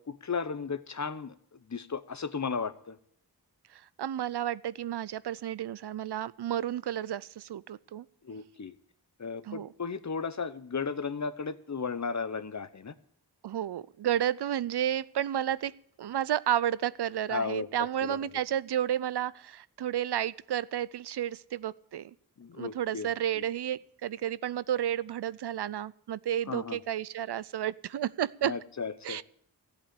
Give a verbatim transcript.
कुठला रंग छान दिसतो असं तुम्हाला वाटतं? अ, मला वाटतं की माझ्या पर्सनॅलिटीनुसार मला मरून कलर जास्त सूट होतो. ओके. अ, पण हो. तोही थोडासा गडद रंगाकडेच वळणारा रंग आहे ना? हो. गडद म्हणजे पण मला ते माझा आवडता कलर आहे. आवडता त्यामुळे मग कलर मी आहे. त्याच्यात जेवढे मला थोडे लाईट करता येतील शेड्स ते बघते. मग ओके, थोडंसं ओके. रेडही कधी-कधी पण मग तो रेड भडक झाला ना, मग ते हां, हां. धोके का इशारा असं वाटतं. अच्छा, अच्छा.